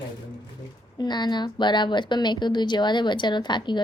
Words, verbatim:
ના ના બરાબર, પણ મેં કીધું જવા દે, બચારો થાકી ગયો.